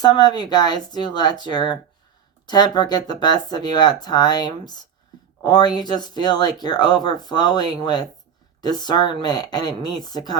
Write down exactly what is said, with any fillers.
some of you guys do let your temper get the best of you at times, or you just feel like you're overflowing with discernment and it needs to come